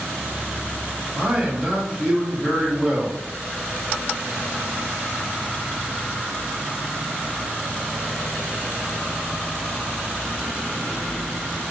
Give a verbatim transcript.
I am not feeling very well.